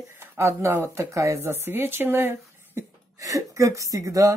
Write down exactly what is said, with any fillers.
Одна вот такая засвеченная, как всегда.